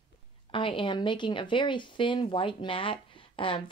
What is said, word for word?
I am making a very thin white mat um,